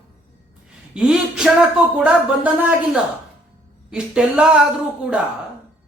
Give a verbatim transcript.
ಈ ಕ್ಷಣಕ್ಕೂ ಕೂಡ ಬಂಧನ ಆಗಿಲ್ಲ. ಇಷ್ಟೆಲ್ಲ ಆದರೂ ಕೂಡ